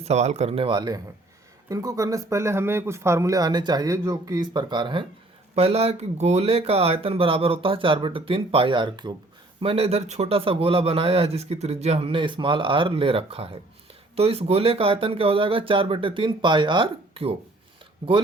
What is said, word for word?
सवाल करने वाले हैं। इनको करने से पहले हमें कुछ फार्मूले आने चाहिए जो कि इस प्रकार हैं। पहला है कि गोले का आयतन बराबर होता है चार बटे तीन पाई आर क्यूब। मैंने इधर छोटा सा गोला बनाया है जिसकी त्रिज्या हमने स्मॉल आर ले रखा है। तो इस गोले का आयतन क्या हो जाएगा, चार बटे तीन पाई आर क्यूब।